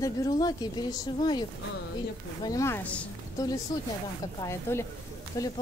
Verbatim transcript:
Я беру лаки и перешиваю, а, и, понимаешь, то ли сотня там какая, то ли, то ли